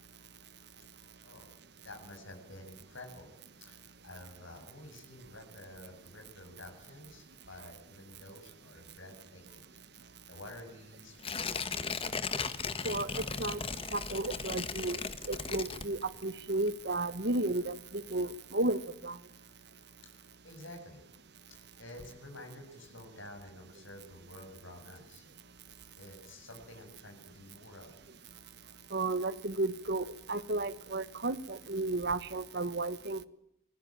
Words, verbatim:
Oh, that must have been incredible. I've uh, only seen repro- reproductions, but even those are breathtaking. The water lilies Well, it's like tapping into a dream. It makes you appreciate the beauty in the fleeting moments of life. exactly. It's a reminder to slow down and observe the world around us. It's something I'm trying to do more of. Well, that's a good goal. I feel like we're constantly rushing from one thing